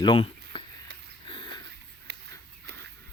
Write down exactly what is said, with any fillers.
ลง